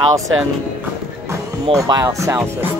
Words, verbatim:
Allison mobile sound system.